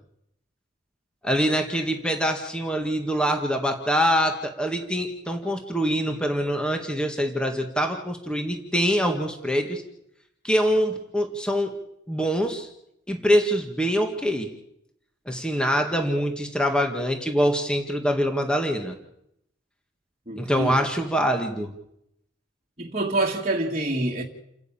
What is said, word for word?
Ali naquele pedacinho ali do Largo da Batata, ali estão construindo, pelo menos antes de eu sair do Brasil, estava construindo e tem alguns prédios que é um, um, são bons e preços bem ok. Assim, nada muito extravagante, igual o centro da Vila Madalena. Então, uhum. acho válido. E, pô, tu acha que ali tem...